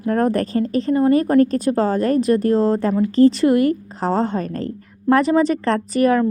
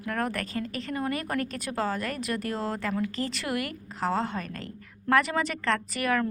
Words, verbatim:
আপনারাও দেখেন এখানে অনেক অনেক কিছু পাওয়া যায়, যদিও তেমন কিছুই খাওয়া হয় নাই। মাঝে মাঝে কাচ্চি আর